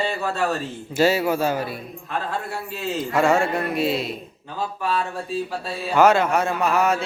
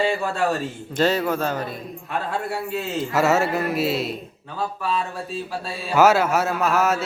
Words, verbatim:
जय गोदावरी जय गोदावरी हर हर गंगे हर हर गंगे नमः पार्वती पतये हर हर महादेव।